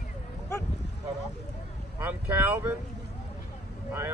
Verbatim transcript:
I'm Calvin. I